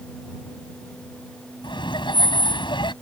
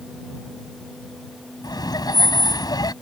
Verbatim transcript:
(no speech)